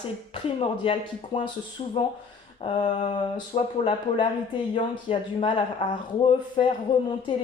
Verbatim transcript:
C'est primordial, qui coince souvent, euh, soit pour la polarité yang qui a du mal à, à refaire remonter